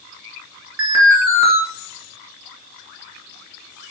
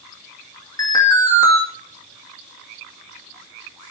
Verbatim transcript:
(no speech)